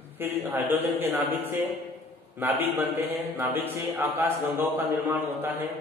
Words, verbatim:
फिर हाइड्रोजन के नाभिक से नाभिक बनते हैं, नाभिक से आकाश गंगाओं का निर्माण होता है।